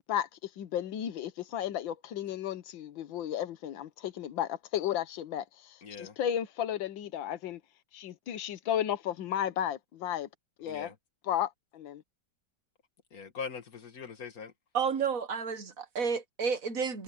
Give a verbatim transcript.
back if you believe it. If it's something that you're clinging on to with all your everything, I'm taking it back. I'll take all that shit back. Yeah. She's playing follow the leader, as in she's do she's going off of my vibe vibe. Yeah. yeah. But and then Yeah, go on, Antithesis, you want to say something? Oh no, I was it, it the